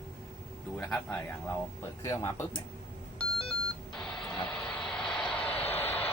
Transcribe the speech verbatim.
ดูนะครับอ่าอย่างเราเปิดเครื่องมาปุ๊บเนี่ยนะครับ